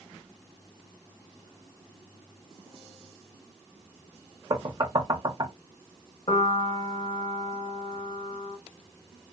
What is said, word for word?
(no speech)